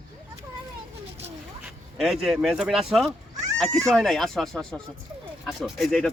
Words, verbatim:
এই যে মেজবিন আসো, আর কিছু হয় নাই, আসো আসো আসো আসো আসো। এই যে এটা